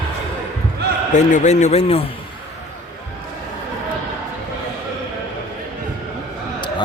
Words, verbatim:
Pegno, Pegno, Pegno.